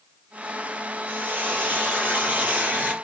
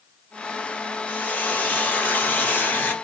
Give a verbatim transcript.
(no speech)